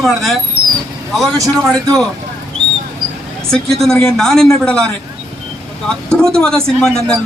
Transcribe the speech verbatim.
ಮಾಡಿದೆ. ಅವಾಗ ಶುರು ಮಾಡಿದ್ದು ಸಿಕ್ಕಿದ್ದು ನನಗೆ ನಾನಿನ್ನ ಬಿಡಲಾರೆ. ಅದ್ಭುತವಾದ ಸಿನಿಮಾ ನನ್ನ